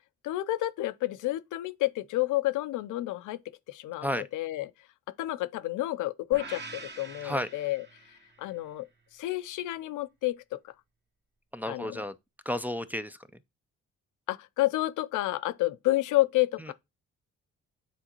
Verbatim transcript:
動画だとやっぱりずっと見てて、情報がどんどんどんどん入ってきてしまうのはい。で、頭が多分脳が動いちゃってると思うはい。ので、あの、静止画に持っていくとか、あ、なるほど、じあのゃあ、画像系ですかね。あ、画像とか、あと文章系とうん。か。